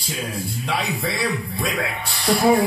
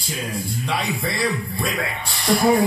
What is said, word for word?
Nightmare Remix.